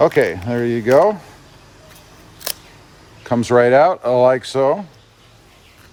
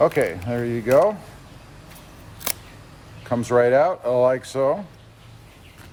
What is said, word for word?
Okay, there you go. Comes right out, like so.